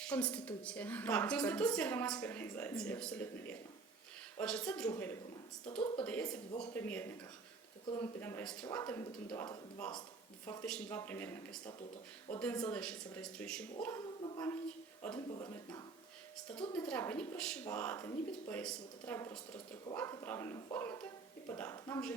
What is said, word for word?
Конституція. Так, Конституція громадської організації, mm-hmm. абсолютно вірно. Отже, це другий документ. Статут подається в двох примірниках. Тобто, коли ми підемо реєструвати, ми будемо давати два, фактично два примірники статуту. Один залишиться в реєструючому органу на пам'ять, один повернуть нам. Статут не треба ні прошивати, ні підписувати, треба просто роздрукувати, правильно оформити і подати. Нам вже